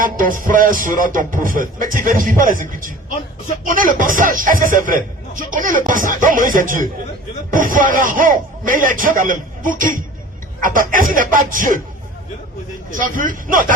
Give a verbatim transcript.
Quand ton frère sera ton prophète. Mais tu ne vérifies pas les Écritures. On, je connais le passage. Est-ce que c'est vrai? Je connais le passage. Donc Moïse est Dieu. Pour Pharaon, mais il est Dieu quand même. Pour qui? Attends, est-ce qu'il n'est pas Dieu? Tu as vu? Non.